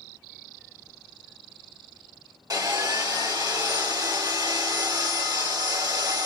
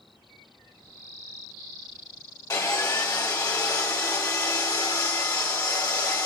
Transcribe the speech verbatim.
(no speech)